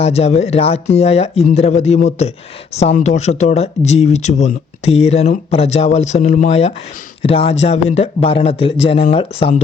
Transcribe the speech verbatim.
രാജാവ് രാജ്ഞിയായ ഇന്ദ്രവതിയുമൊത്ത് സന്തോഷത്തോടെ ജീവിച്ചു പോന്നു. ധീരനും പ്രജാവത്സനുമായ രാജാവിൻ്റെ ഭരണത്തിൽ ജനങ്ങൾ സന്തോഷിച്ചു.